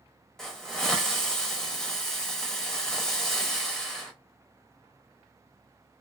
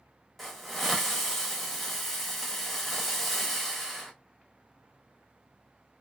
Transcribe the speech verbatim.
(no speech)